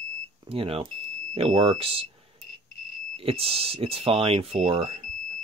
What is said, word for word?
you know, it works. It's it's fine for